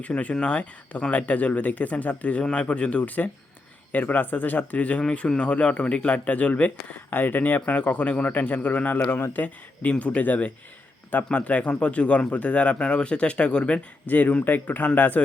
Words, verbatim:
শূন্য শূন্য হয় তখন লাইটটা জ্বলবে। দেখতেছেন সাতত্রিশ দশমিক নয় পর্যন্ত উঠছে, এরপর আস্তে আস্তে সাতত্রিশ দশমিক শূন্য হলে অটোমেটিক লাইটটা জ্বলবে। আর এটা নিয়ে আপনারা কখনোই কোনো টেনশন করবেন না, আল্লাহর রহমতে ডিম ফুটে যাবে। তাপমাত্রা এখন প্রচুর গরম পড়তেছে, আর আপনারা অবশ্যই চেষ্টা করবেন যে রুমটা একটু ঠান্ডা আছে